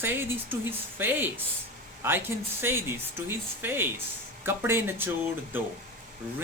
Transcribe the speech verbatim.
say this to his face. I can say this to his face. कपड़े निचोड़ दो.